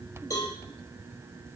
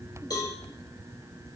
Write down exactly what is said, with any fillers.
(no speech)